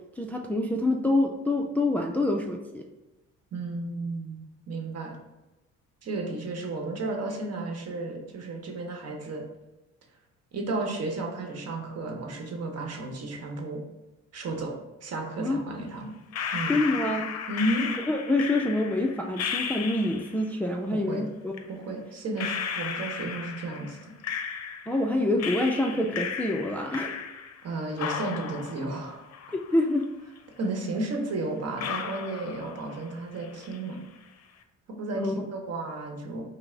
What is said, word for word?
就是他同学他们都都都玩，都有手机。嗯，明白。这个的确是我们这儿到现在还是就是这边的孩子，一到学校开始上课，老师就会把手机全部收走，下课才还给他们。真的吗？嗯，不会不会说什么违法侵犯什么隐私权？我还以为不会不会，现在我们这学校是这样子的。哦，我还以为国外上课可自由了。呃，有限度的自由，可能形式自由吧，但关键也要保证他在听嘛。他不在听的话就。